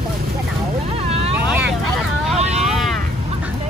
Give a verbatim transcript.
Cái nồi nè, thấy không?